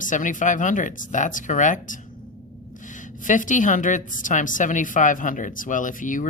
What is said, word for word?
seventy-five hundredths. That's correct. fifty hundredths times seventy-five hundredths. Well, if you